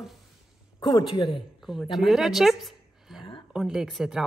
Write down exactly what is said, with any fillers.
Kuvertüre. Kuvertüre-Chips. Ja. Und legst sie drauf.